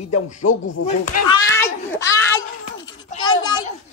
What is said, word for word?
É um jogo, vovô. Ai, ai, ai, ai.